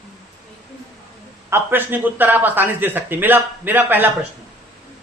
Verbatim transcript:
अब प्रश्न के उत्तर आप आसानी से दे सकते हैं। मेरा मेरा पहला प्रश्न,